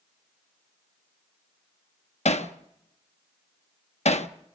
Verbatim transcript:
(no speech)